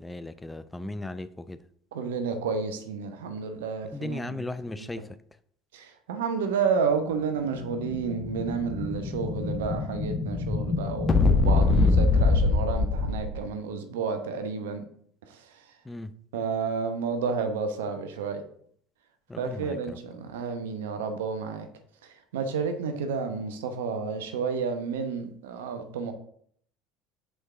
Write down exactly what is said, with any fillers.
العيلة كده، طمني عليك وكده. كلنا كويسين الحمد لله. الدنيا عامل فين؟ الواحد مش شايفك. الحمد لله، أهو كلنا مشغولين بنعمل شغل بقى، حاجتنا شغل بقى وبعض مذاكرة عشان ورا امتحانات كمان أسبوع تقريبا. امم فالموضوع هيبقى صعب شوية. ربنا فخير معاك يا إن رب. شاء الله، آمين يا رب ومعاك. ما تشاركنا كده مصطفى شوية من آه، طموح